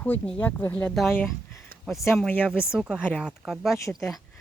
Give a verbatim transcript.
Сьогодні як виглядає оця моя висока грядка. От бачите,